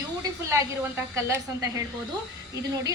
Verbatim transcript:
Beautiful ಆಗಿರುವಂತಹ colours ಅಂತ ಹೇಳ್ಬೋದು. ಇದು ನೋಡಿ